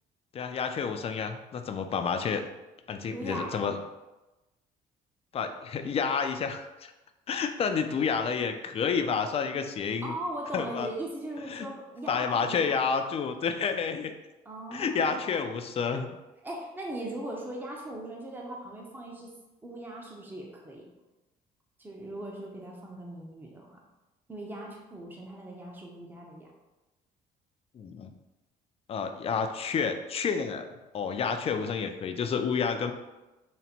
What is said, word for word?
对啊，鸦雀无声呀，那怎么把麻雀安静？怎怎么把压一下？那你读哑了也可以吧，算一个谐音，哦，我懂了，你的意思就是说把麻雀压住。压住，对，鸦哦，雀无声。哎，那你如果说鸦雀无声，就在它旁边放一只乌鸦，是不是也可以？就如果说给它放个谜语的话，因为鸦雀无声，它那个鸦是乌鸦的鸦。嗯，呃，鸦雀雀那个哦，鸦雀无声也可以，就是乌鸦跟